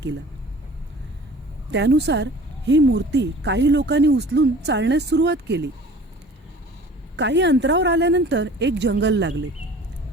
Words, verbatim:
केलं. त्यानुसार ही मूर्ती काही लोकांनी उचलून चालण्यास सुरुवात केली. काही अंतरावर आल्यानंतर एक जंगल लागले.